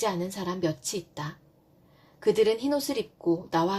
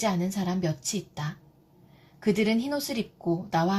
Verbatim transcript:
않은 사람 몇이 있다. 그들은 흰옷을 입고 나와